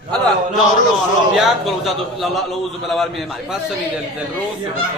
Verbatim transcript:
Allora, no, no, no, no, bianco l'ho usato, lo, lo uso per lavarmi le mani. Passami del, del rosso.